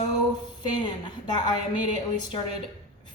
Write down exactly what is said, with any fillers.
so thin that I immediately started